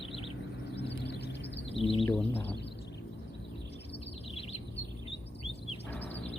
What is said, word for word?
ยิงโดนเปล่า